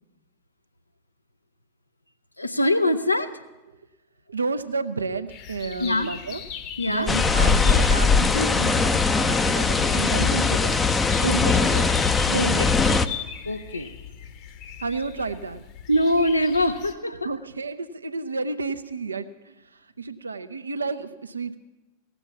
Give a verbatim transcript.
Sorry, what's that? Roast the bread. Uh, yeah. Butter. Yeah. Okay. Have you tried that? No, never. Okay, it is, it is very tasty. I, you should try it. You, you like sweet